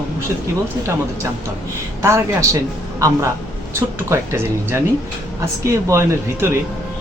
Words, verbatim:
মুর্শিদ কি বলছে এটা আমাদের জানতে হবে। তার আগে আসেন আমরা ছোট্ট কয়েকটা জিনিস জানি। আজকে বয়ানের ভিতরে